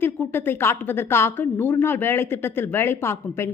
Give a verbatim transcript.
கூட்டத்தை காட்டுவதற்காக நூறு நாள் வேலை திட்டத்தில் வேலை பார்க்கும் பெண்கள்